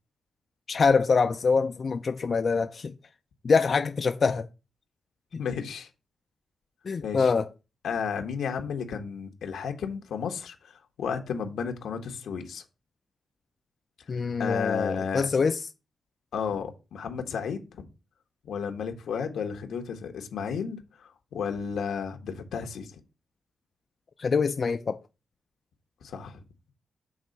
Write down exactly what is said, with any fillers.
مش عارف بصراحه، بس هو المفروض ما بيشربش ميه ده اكيد. دي اخر حاجه اكتشفتها. ماشي. ماشي. اه. آه مين يا عم اللي كان الحاكم في مصر وقت ما اتبنت قناة السويس؟ أمم، آه، قناه اه السويس. آه، محمد سعيد ولا الملك فؤاد ولا خديوي إس- اسماعيل ولا عبد الفتاح السيسي؟ خديوي اسماعيل طبعا. صح.